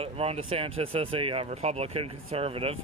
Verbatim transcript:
Ron DeSantis is a uh, Republican conservative.